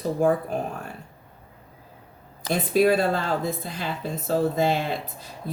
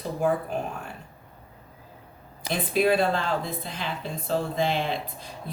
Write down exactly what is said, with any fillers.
to work on. And Spirit allowed this to happen so that